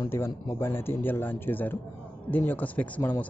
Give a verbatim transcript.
Twenty one mobile అయితే India launch చేశారు. దీని యొక్క స్పెక్స్ మనం